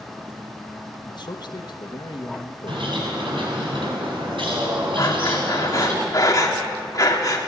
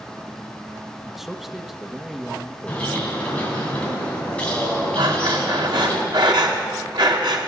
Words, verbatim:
Substitute for the